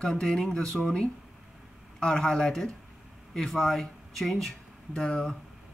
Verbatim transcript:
containing the Sony are highlighted. If I change the